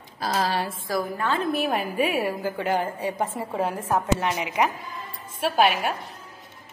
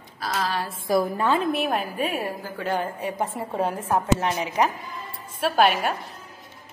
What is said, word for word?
So நானுமே வந்து உங்கள் கூட பசங்க கூட வந்து சாப்பிடலான்னு இருக்கேன். ஸோ பாருங்கள்,